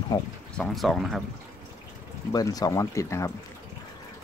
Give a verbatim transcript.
หกสองสองนะครับเบิ้ลสองวันติดนะครับ